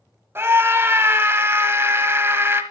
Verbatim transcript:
(no speech)